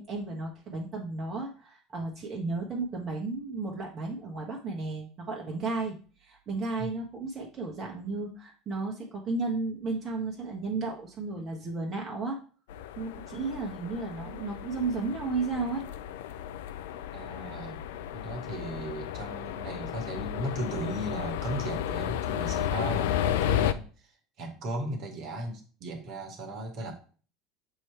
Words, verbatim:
Em vừa nói cái bánh tằm đó, ờ, chị lại nhớ tới một cái bánh, một loại bánh ở ngoài Bắc này nè, nó gọi là bánh gai. Bánh gai nó cũng sẽ kiểu dạng như nó sẽ có cái nhân bên trong, nó sẽ là nhân đậu xong rồi là dừa nạo á. Nhưng chị nghĩ là hình như là nó nó cũng giống giống nhau hay sao ấy. À, cái đó thì trong này có thể nó tương tự như là cơm dẹp vậy, nói chung là sẽ có cái hạt cốm người ta giả dẹp ra, sau đó người ta đặt